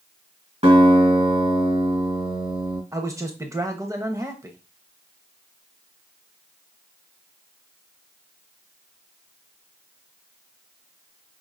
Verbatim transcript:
I was just bedraggled and unhappy.